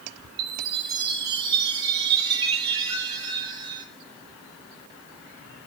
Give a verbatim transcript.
(no speech)